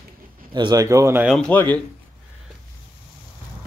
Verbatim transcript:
as I go and I unplug it,